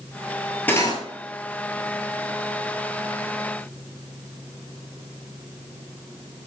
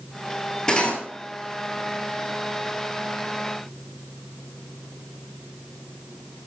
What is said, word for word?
(no speech)